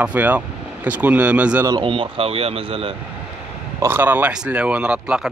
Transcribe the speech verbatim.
فيها كتكون مازال الامور خاويه، مازال واخا الله يحسن العوان راه الطلاقه